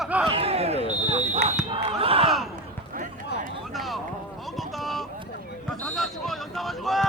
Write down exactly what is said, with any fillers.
원다. 바운드 온다. 자, 자자 죽어. 연타 가지고.